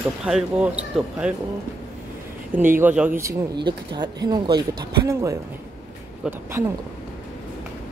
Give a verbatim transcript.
또 팔고 또 팔고. 근데 이거 여기 지금 이렇게 다 해놓은 거 이거 다 파는 거예요. 이거 다 파는 거.